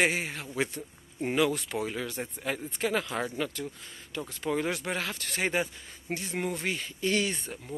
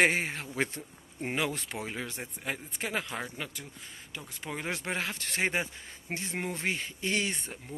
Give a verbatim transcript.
with no spoilers. It's, it's kind of hard not to talk spoilers, but I have to say that this movie is more